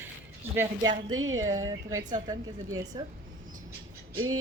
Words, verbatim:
Je vais regarder euh, pour être certaine que c'est bien ça. Et